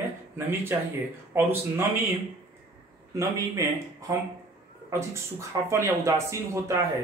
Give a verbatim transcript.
नमी चाहिए और उस नमी नमी में हम अधिक सूखापन या उदासीन होता है